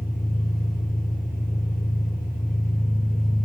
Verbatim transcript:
(no speech)